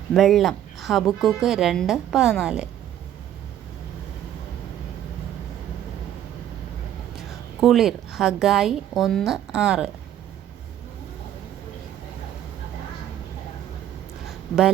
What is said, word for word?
വെള്ളം ഹബക്കൂക്ക് രണ്ട് പതിനാല്. കുളിർ ഹഗായി ഒന്ന് ആറ്.